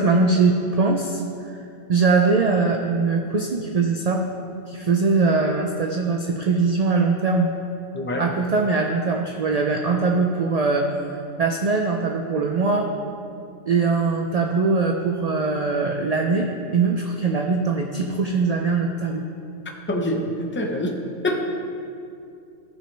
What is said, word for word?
Maintenant que j'y pense, j'avais euh, une cousine qui faisait ça, qui faisait, euh, c'est-à-dire euh, ses prévisions à long terme, à Ouais. court terme et à long terme. Tu vois, il y avait un tableau pour euh, la semaine, un tableau pour le mois et un tableau euh, pour euh, l'année. Et même, je crois qu'elle avait dans les dix prochaines années un autre tableau. Ok, t'es belle.